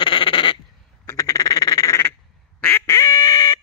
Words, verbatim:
(no speech)